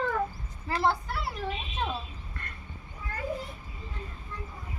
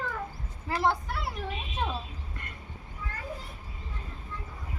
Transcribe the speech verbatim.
మేము వస్తున్నాం చూపించు.